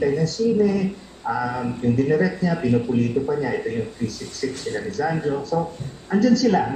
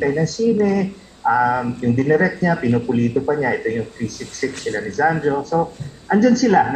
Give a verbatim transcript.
ng sine, um, yung dinirect niya, pinupulido pa niya, ito yung three six six sila ni Sandro. So, andyan sila.